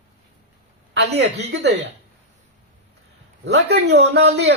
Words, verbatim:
Ali giga de ya. Laka nyona li